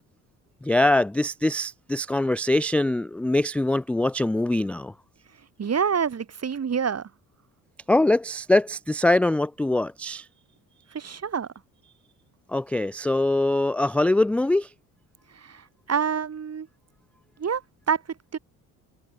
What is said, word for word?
Yeah, this this this conversation makes me want to watch a movie now. Yes, like same here. Oh, let's let's decide on what to watch. For sure. Okay, so a Hollywood movie? Um, yeah, that would do.